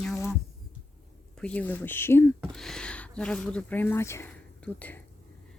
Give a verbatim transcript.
Поїли вощину. Зараз буду приймати тут